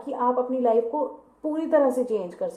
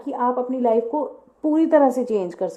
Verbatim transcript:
कि आप अपनी लाइफ को पूरी तरह से चेंज कर सकते हैं।